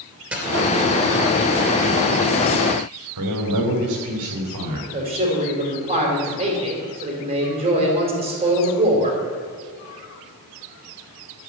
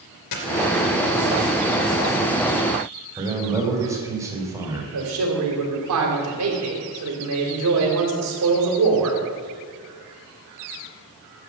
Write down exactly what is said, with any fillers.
I know love is peace and fire. Though chivalry would require them to mate me so that you may enjoy it once the spoils of war.